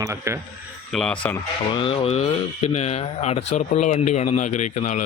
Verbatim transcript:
ൊക്കെ ഗ്ലാസ്സാണ്. അപ്പോൾ ഒരു പിന്നെ അടച്ചുറപ്പുള്ള വണ്ടി വേണമെന്ന് ആഗ്രഹിക്കുന്ന ആൾ